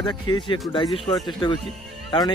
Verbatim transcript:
যা খেয়েছি একটু ডাইজেস্ট করার চেষ্টা করছি, কারণ